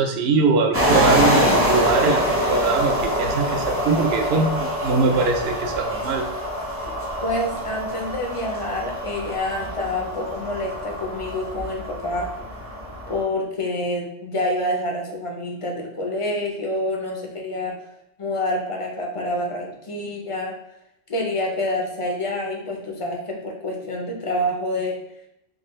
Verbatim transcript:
Así o habitual lugares que piensan que está cool, porque eso no me parece que está normal. Pues antes de viajar ella estaba un poco molesta conmigo y con el papá porque ya iba a dejar a sus amigas del colegio, no se quería mudar para acá, para Barranquilla, quería quedarse allá y pues tú sabes que por cuestión de trabajo de